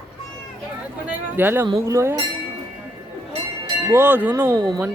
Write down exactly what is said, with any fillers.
એટલે મુગલો બહુ જૂનું મંદિર